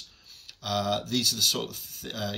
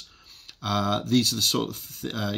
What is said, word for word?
Uh, these are the sort of th uh,